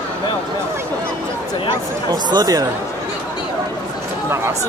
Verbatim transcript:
没有没有，怎样？哦，十二点了。哪是？